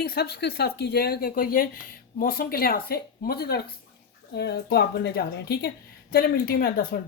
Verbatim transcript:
सब के साथ कीजिएगा क्योंकि ये मौसम के लिहाज से मज़ेदार को आप बनने जा रहे हैं। ठीक है, चले मिलती हूँ मैं दस मिनट।